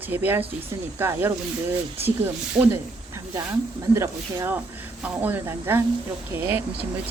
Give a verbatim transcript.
재배할 수 있으니까 여러분들 지금 오늘 당장 만들어 보세요. 어, 오늘 당장 이렇게 음식물